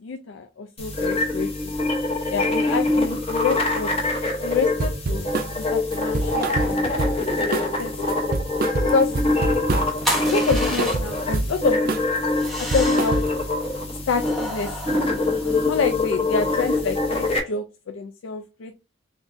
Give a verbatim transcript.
youth are also very grateful. They have been able to respect, in respect to entrepreneurship and because you make a business now and lot of people actually now start business. More like they, they are trying to like create jobs for themselves, create